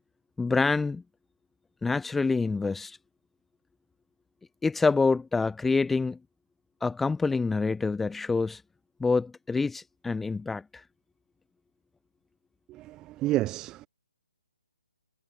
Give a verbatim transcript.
Brand naturally invest. It's about uh, creating a compelling narrative that shows both reach and impact. Yes,